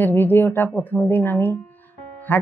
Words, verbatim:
ভিডিওটা প্রথম দিন আমি